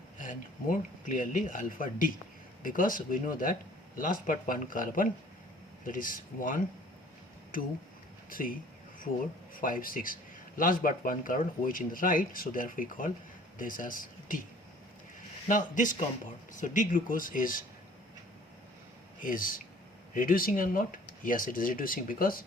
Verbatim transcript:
and more clearly alpha D, because we know that last but one carbon, that is one, two, three, four, five, six, last but one carbon O H in the right, so therefore we call this as D. Now this compound, so D-glucose is is reducing or not? Yes, it is reducing, because